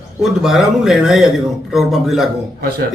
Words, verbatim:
ਉਹ ਦੁਬਾਰਾ ਉਹਨੂੰ ਲੈਣਾ ਹੈ ਜਦੋਂ ਪੈਟਰੋਲ ਪੰਪ ਦੇ ਲਾਗੋਂ। ਅੱਛਾ